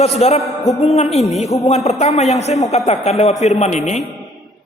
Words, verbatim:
Saudara, hubungan ini, hubungan pertama yang saya mau katakan lewat firman ini,